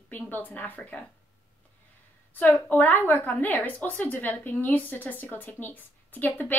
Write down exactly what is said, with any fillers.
being built in Africa. So what I work on there is also developing new statistical techniques to get the